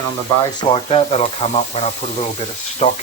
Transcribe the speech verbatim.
On the base like that, that'll come up when I put a little bit of stock